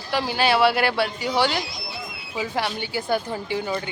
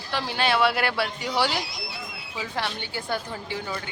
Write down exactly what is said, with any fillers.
ಮೀನಾ ಯಾವಾಗರೆ ಬರ್ತೀವಿ, ಹೋದಿ full family K ಸಾಥ್ ಹೊಂಟಿವಿ ನೋಡ್ರಿ.